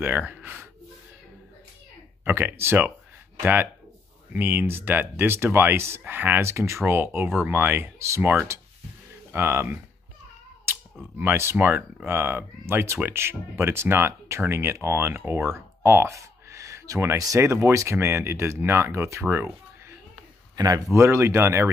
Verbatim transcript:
there. Okay, so that means that this device has control over my smart um, my smart uh, light switch, but it's not turning it on or off. So when I say the voice command, it does not go through. And I've literally done everything.